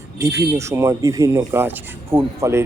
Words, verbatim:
বিভিন্ন সময় বিভিন্ন গাছ ফুল ফলের